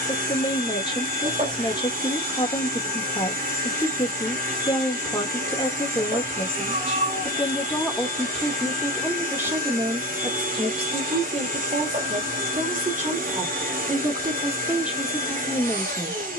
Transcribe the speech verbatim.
It's the main mention, with this mention being covered in different parts, and secretly very important to every real passage. But when the door opened to you and only the shadow man had steps and revealed the first step, there was a jump up. He looked at her strangely and fascinated.